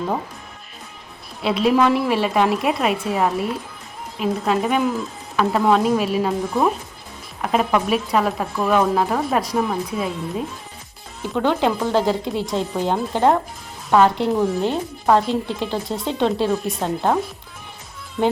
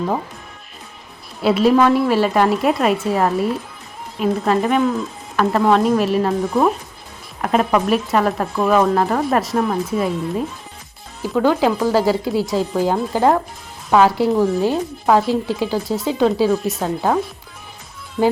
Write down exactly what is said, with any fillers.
ఉందో early morning వెళ్ళటానికే try చేయాలి. ఎందుకంటే మేము అంత మార్నింగ్ వెళ్ళినందుకు అక్కడ పబ్లిక్ చాలా తక్కువగా ఉన్నారు, దర్శనం మంచిగా అయింది. ఇప్పుడు టెంపుల్ దగ్గరికి రీచ్ అయిపోయాం. ఇక్కడ పార్కింగ్ ఉంది. పార్కింగ్ టికెట్ వచ్చేసి ట్వంటీ రూపీస్ అంట.